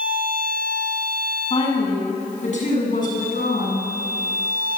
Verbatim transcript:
Finally, the tube was withdrawn.